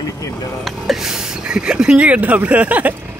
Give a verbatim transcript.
นี่กระดับเลย